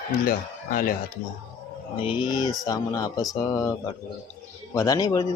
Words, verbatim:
લ્યો આ લ્યો હાથમાં એ સામાન આપસ કાઢવું વધારે નહીં પડતી